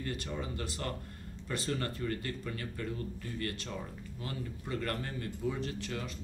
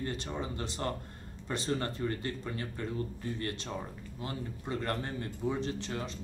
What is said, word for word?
vjeçare, ndërsa personat juridik për një periudhë dy vjeçare. Në një programim i burgjit që është